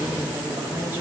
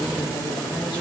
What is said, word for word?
(no speech)